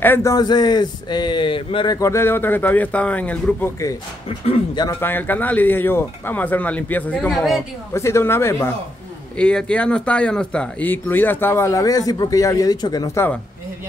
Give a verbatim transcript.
Entonces eh, me recordé de otros que todavía estaban en el grupo que ya no están en el canal y dije yo, vamos a hacer una limpieza así como, vez, pues sí, de una vez va. Y el que ya no está, ya no está. Y incluida estaba la Bessie porque ya había dicho que no estaba.